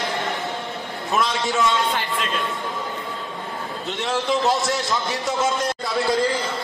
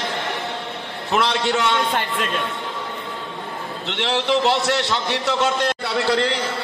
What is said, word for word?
সোনার কিরণ যদি হয়তো বলছে সংক্ষিপ্ত করতে দাবি করি।